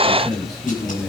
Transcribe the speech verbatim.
excuse me.